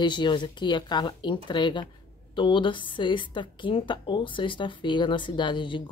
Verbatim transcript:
regiões aqui, a Carla entrega toda sexta, quinta ou sexta-feira na cidade de